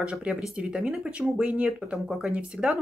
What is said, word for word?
Также приобрести витамины, почему бы и нет, потому как они всегда